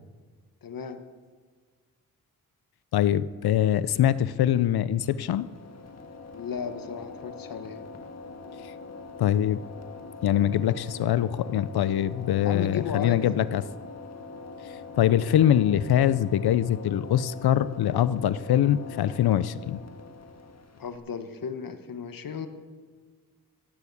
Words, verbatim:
تمام. طيب آه، سمعت فيلم انسبشن؟ لا بصراحة ما اتفرجتش عليه. طيب يعني ما اجيبلكش سؤال وخ... يعني طيب يا عم آه، جيبه خلينا اجيب عادي. لك أس... طيب الفيلم اللي فاز بجائزة الأوسكار لأفضل فيلم في ألفين وعشرين؟ أفضل فيلم ألفين وعشرين.